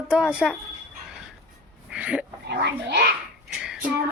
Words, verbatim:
तो अशा